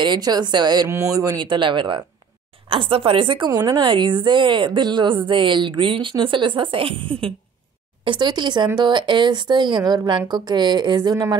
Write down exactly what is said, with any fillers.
derecho se va a ver muy bonito, la verdad. Hasta parece como una nariz de, de los del Grinch, ¿no se les hace? Estoy utilizando este delineador blanco que es de una marca